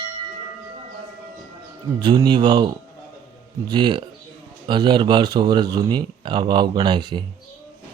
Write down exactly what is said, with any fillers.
જૂની વાવ જે હજાર બારસો વર્ષ જૂની આ વાવ ગણાય છે.